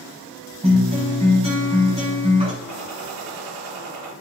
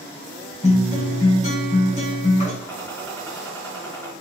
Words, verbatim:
(no speech)